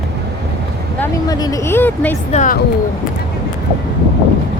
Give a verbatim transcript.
Daming maliliit na isda, oh.